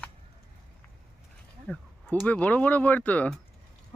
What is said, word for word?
খুবই বড় বড় বইয়ের তো।